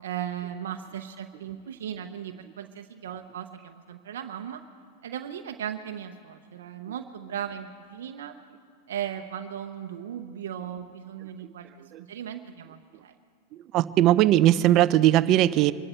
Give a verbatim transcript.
ehm, MasterChef in cucina, quindi per qualsiasi chio cosa chiamo sempre la mamma, e devo dire che anche mia suocera è molto brava in cucina, e quando ho un dubbio, ho bisogno di qualche suggerimento chiamo anche lei. Ottimo, quindi mi è sembrato di capire che